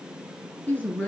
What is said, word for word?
He's a